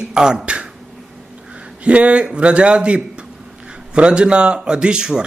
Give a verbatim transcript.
આઠ. હે વ્રજાદીપ, વ્રજના અધીશ્વર,